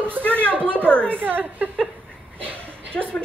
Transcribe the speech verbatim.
Studio bloopers. Oh my God. Just when